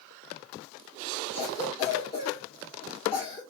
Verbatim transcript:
(no speech)